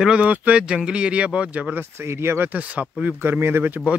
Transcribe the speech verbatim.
चलो दोस्तों, ये जंगली एरिया बहुत जबरदस्त एरिया वा, इत्थे सप्प भी गर्मियों के बहुत